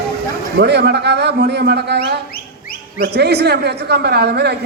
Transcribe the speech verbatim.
மொழியை மடக்காத மொழியை மடக்காத இந்த செய்ஸ்ல எப்படி வச்சிருக்கான் பாரு அது மாதிரி